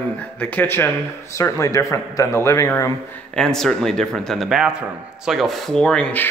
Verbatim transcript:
The kitchen, certainly different than the living room, and certainly different than the bathroom. It's like a flooring